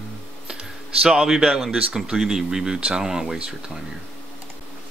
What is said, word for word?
So I'll be back when this completely reboots. I don't want to waste your time here.